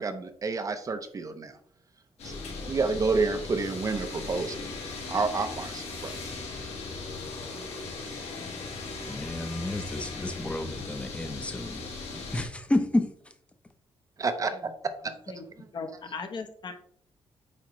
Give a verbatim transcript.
got an A I search field now. You got to go there and put in women proposing. I'll, I'll find some friends. Man, this, this world is going to end soon. I just